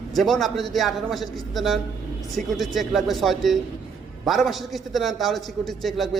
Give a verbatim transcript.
যেমন আপনি যদি আঠারো মাসের কিস্তিতে নেন সিকিউরিটি চেক লাগবে ছয়টি, বারো মাসের কিস্তিতে নেন তাহলে সিকিউরিটি চেক লাগবে